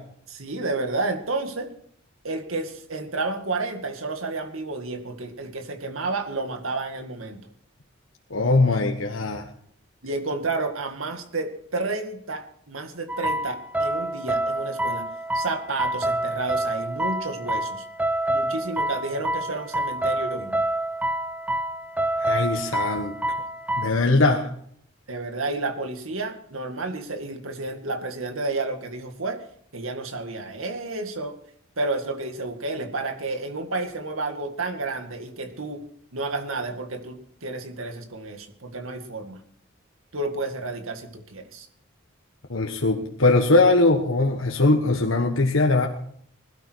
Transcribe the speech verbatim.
Sí, de verdad. Entonces, el que s- entraban cuarenta y solo salían vivos diez porque el que se quemaba lo mataba en el momento. Oh my God. Y encontraron a más de treinta más de treinta en un día en una escuela, zapatos enterrados ahí, muchos huesos, muchísimos que dijeron que eso era un cementerio vivo. Ay, santo. De verdad. De verdad, y la policía normal dice, y el presidente, la presidenta de ella lo que dijo fue que ella no sabía eso, pero es lo que dice Bukele, para que en un país se mueva algo tan grande y que tú no hagas nada es porque tú tienes intereses con eso, porque no hay forma. Tú lo puedes erradicar si tú quieres. Por su... Pero eso es algo, como- eso es una noticia grave.